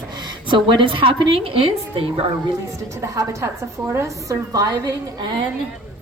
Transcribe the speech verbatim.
So what is happening is they are released into the habitats of Florida, surviving and